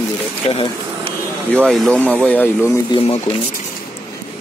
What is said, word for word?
रखा है। यो आई लो में भाई आई लो मीडियम में कोनी